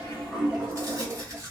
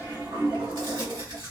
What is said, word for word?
(no speech)